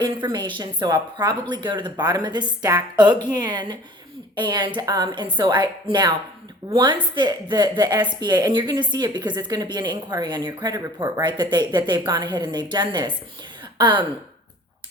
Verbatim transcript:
information, so I'll probably go to the bottom of this stack again. And um, and so I now once the, the the S B A, and you're going to see it because it's going to be an inquiry on your credit report, right? That they that they've gone ahead and they've done this. Um,